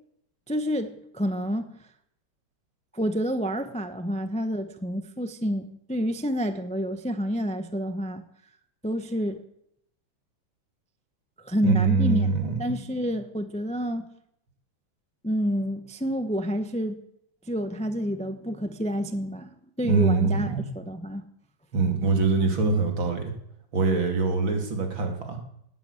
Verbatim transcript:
就是可能，我觉得玩法的话，它的重复性对于现在整个游戏行业来说的话，都是很难避免的。但嗯，是我觉得，嗯，星露谷还是具有它自己的不可替代性吧。对于玩家来嗯，说的话，嗯，我觉得你说的很有道理，我也有类似的看法。